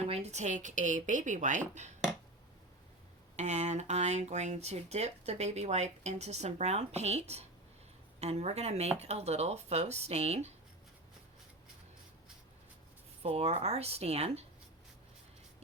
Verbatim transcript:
I'm going to take a baby wipe and I'm going to dip the baby wipe into some brown paint, and we're going to make a little faux stain for our stand.